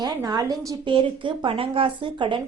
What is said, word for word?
நாலஞ்சு பேருக்கு பணங்காசு கடன்